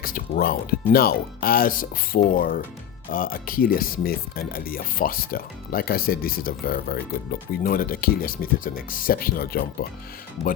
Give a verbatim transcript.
next round. Now, as for uh, Akeelia Smith and Aaliyah Foster, like I said, this is a very, very good look. We know that Akeelia Smith is an exceptional jumper, but